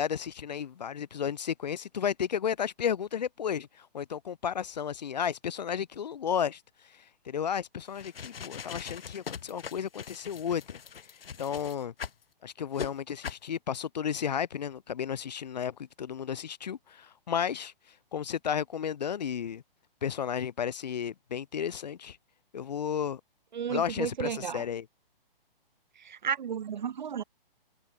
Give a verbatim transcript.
assistindo aí vários episódios de sequência e tu vai ter que aguentar as perguntas depois. Ou então comparação, assim, ah, esse personagem aqui eu não gosto. Entendeu? Ah, esse personagem aqui, pô, eu tava achando que ia acontecer uma coisa, aconteceu outra. Então, acho que eu vou realmente assistir. Passou todo esse hype, né? Acabei não assistindo na época que todo mundo assistiu. Mas, como você tá recomendando e o personagem parece bem interessante, eu vou, vou dar uma Muito, chance muito pra essa legal. série aí. Agora, vamos lá.